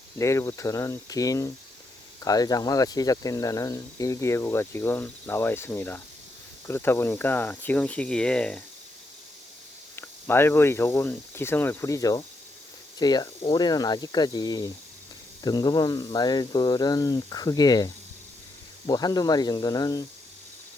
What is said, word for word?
내일부터는 긴 가을 장마가 시작된다는 일기예보가 지금 나와 있습니다. 그렇다 보니까 지금 시기에 말벌이 조금 기승을 부리죠. 저희 올해는 아직까지 뜬금없는 말벌은 크게 뭐 한두 마리 정도는